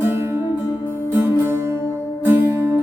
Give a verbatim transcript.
(no speech)